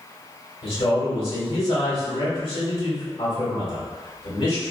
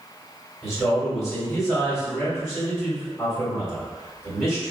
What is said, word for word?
His daughter was in his eyes the representative of her mother, the mystery